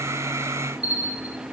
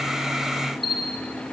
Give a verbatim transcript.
(no speech)